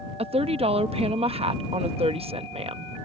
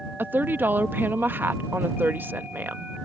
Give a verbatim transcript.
A thirty dollar Panama hat on a thirty cent ma'am.